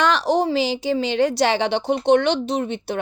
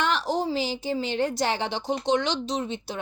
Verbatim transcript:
মা ও মেয়েকে মেরে জায়গা দখল করলো দুর্বৃত্তরা।